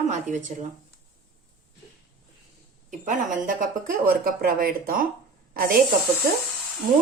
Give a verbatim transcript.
மாற்றி வச்சிடலாம். இப்போ நம்ம இந்த கப்புக்கு ஒரு கப் ரவை எடுத்தோம், அதே கப்புக்கு மூணு